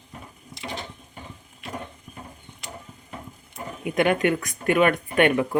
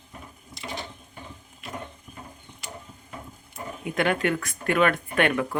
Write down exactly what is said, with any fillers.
ಈ ಥರ ತಿರುಗಿಸ್ ತಿರುವಾಡಿಸ್ತಾ ಇರಬೇಕು.